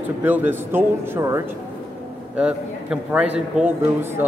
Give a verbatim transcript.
to build a stone church uh, comprising all those uh,